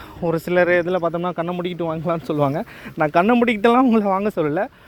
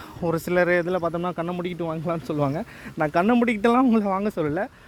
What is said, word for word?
ஒரு சிலர் இதில் பார்த்தோம்னா கண்ணை மூடிக்கிட்டு வாங்கலாம்னு சொல்லுவாங்க. நான் கண்ணை மூடிக்கிட்டெல்லாம் உங்களை வாங்க சொல்லலை.